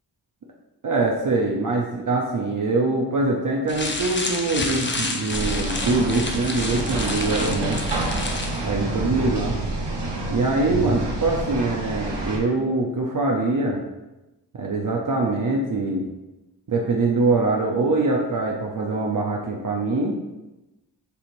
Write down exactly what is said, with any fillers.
É, sei, mas assim, eu, por exemplo, tenho a internet do, do, do, do, do Luxo, né? Do Luxo, não, do Eletronet. Aí todo mundo lá. E aí, mano, tipo assim, é, eu, o que eu faria era exatamente, dependendo do horário, ou ir atrás para fazer uma barraquinha para mim,